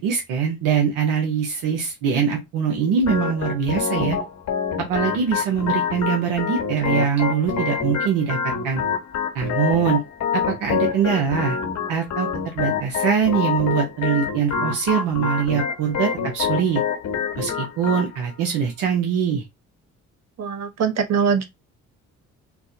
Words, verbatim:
Scan dan analisis D N A kuno ini memang luar biasa ya, apalagi bisa memberikan gambaran detail yang dulu tidak mungkin didapatkan. Namun, apakah ada kendala atau keterbatasan yang membuat penelitian fosil mamalia purba tetap sulit, meskipun alatnya sudah canggih? Walaupun teknologi